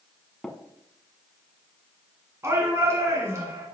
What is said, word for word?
Are you ready?